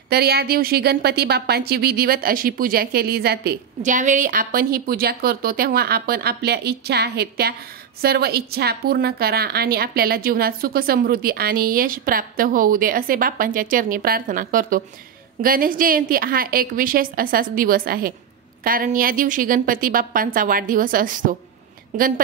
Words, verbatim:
तर या दिवशी गणपती बाप्पांची विधिवत अशी पूजा केली जाते। ज्यावेळी आपण ही पूजा करतो तेव्हा आपण आपल्या इच्छा आहेत त्या सर्व इच्छा पूर्ण करा आणि आपल्याला जीवनात सुख समृद्धी आणि यश प्राप्त होऊ दे असे बाप्पांच्या चरणी प्रार्थना करतो। गणेश जयंती हा एक विशेष असा दिवस आहे, कारण या दिवशी गणपती बाप्पांचा वाढदिवस असतो। गणपती